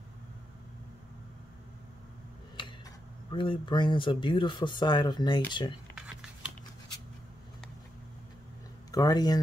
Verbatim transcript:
Really brings a beautiful side of nature. Guardian